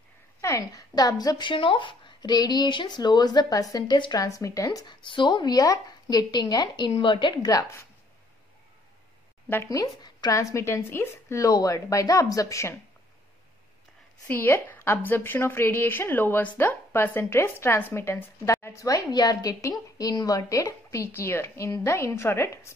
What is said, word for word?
And the absorption of radiations lowers the percentage transmittance. So we are getting an inverted graph. That means transmittance is lowered by the absorption. See here, absorption of radiation lowers the percentage transmittance. That's why we are getting inverted peak here in the infrared